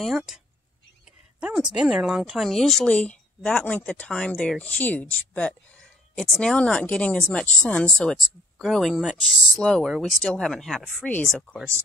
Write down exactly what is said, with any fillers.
plant. That one's been there a long time. Usually that length of time they're huge, but it's now not getting as much sun, so it's growing much slower. We still haven't had a freeze, of course.